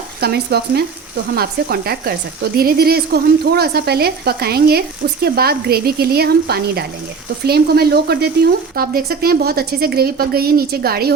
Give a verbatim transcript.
Comments box में, तो हम आपसे कांटेक्ट कर सकते। तो धीरे धीरे इसको हम थोड़ा सा पहले पकाएंगे, उसके बाद ग्रेवी के लिए हम पानी डालेंगे। तो फ्लेम को मैं लो कर देती हूँ। तो आप देख सकते हैं बहुत अच्छे से ग्रेवी पक गई है, नीचे गाढ़ी